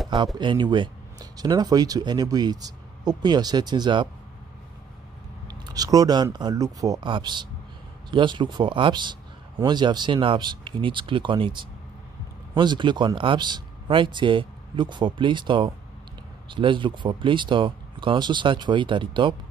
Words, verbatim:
app anywhere. So in order for you to enable it, open your settings app, scroll down and look for apps. So just look for apps, and once you have seen apps, you need to click on it. Once you click on apps, right here, look for Play Store. So let's look for Play Store. You can also search for it at the top.